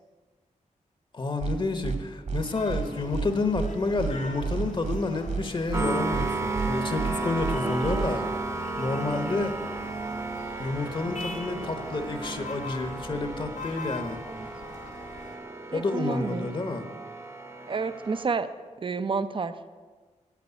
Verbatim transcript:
Aa, ne değişik. Mesela yumurta dedin aklıma geldi. Yumurtanın tadında net bir şeye varamıyorsun. Hani içine tuz koyunca tuz oluyor da normalde yumurtanın tadı ne tatlı, ekşi, acı. Hiç öyle bir tat değil yani. O da Pek umami oluyor olmuyor. değil mi? Evet, mesela e, mantar.